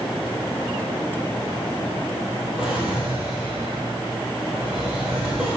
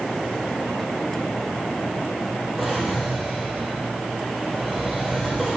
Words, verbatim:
(no speech)